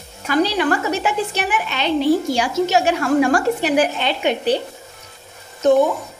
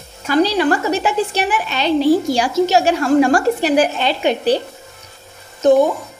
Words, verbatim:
हमने नमक अभी तक इसके अंदर ऐड नहीं किया, क्योंकि अगर हम नमक इसके अंदर ऐड करते तो